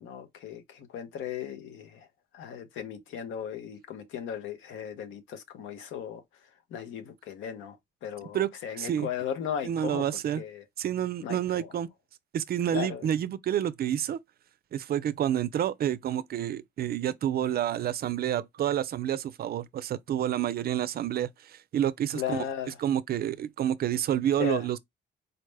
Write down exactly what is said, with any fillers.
¿no? Que, que encuentre eh, ah, demitiendo y cometiendo re- eh, delitos como hizo Nayib Bukele, ¿no? Pero, o Pero sea, en sí, Ecuador no hay no lo va a cómo, hacer. porque Sí, no, no hay no, no hay cómo. cómo. Es que Nayib, Claro, Nayib Bukele lo que hizo es, fue que cuando entró, eh, como que eh, ya tuvo la, la asamblea, toda la asamblea a su favor, o sea, tuvo la mayoría en la asamblea. Y lo que hizo es como, es claro. como que, como que O disolvió lo- sea, los,